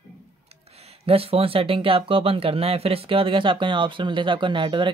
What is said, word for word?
Gas phone setting के आपको open करना है। फिर इसके बाद गैस आपका यहाँ ऑप्शन मिलता है आपका नेटवर्क